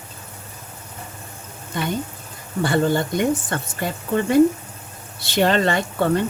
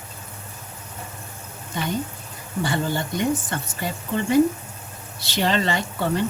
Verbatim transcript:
তাই ভালো লাগলে সাবস্ক্রাইব করবেন, শেয়ার, লাইক, কমেন্ট